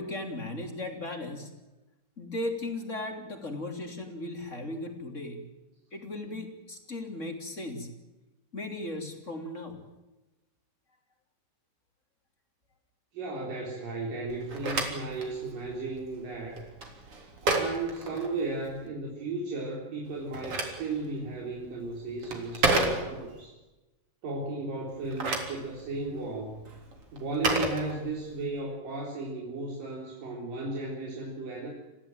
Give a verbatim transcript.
can manage that balance, they think that the conversation we'll having it today, it will be still make sense many years from now. Yeah, that's right. And it feels nice imagining that. And somewhere in the future, people might still be having conversations over cups, talking about films with the same warmth. Bollywood has this way of passing emotions from one generation to another.